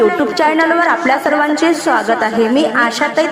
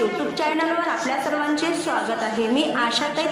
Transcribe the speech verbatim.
YouTube चॅनलवर आपल्या सर्वांचे स्वागत आहे। मी आशाताई